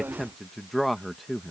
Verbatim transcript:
attempted to draw her to him.